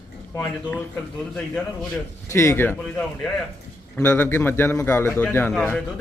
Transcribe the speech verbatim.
ਪੰਜ ਦੋ ਦੁੱਧ ਦਈਦਾ ਨਾ ਰੋਜ਼। ਠੀਕ ਹੈ, ਕੋਲੇ ਦਾ ਆਉਂਦਿਆ ਆ, ਮਤਲਬ ਕਿ ਮੱਝਾਂ ਦੇ ਮੁਕਾਬਲੇ ਦੁੱਧ ਜਾਂਦੇ ਆ।